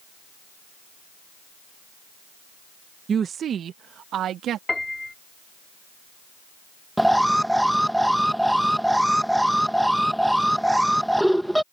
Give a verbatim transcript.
You see, I get...